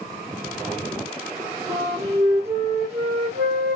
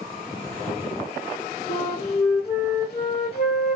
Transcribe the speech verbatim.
(no speech)